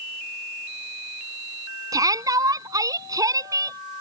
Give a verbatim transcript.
Ten dollars? Are you kidding me?